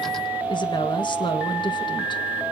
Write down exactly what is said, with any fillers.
Isabella, slow and diffident.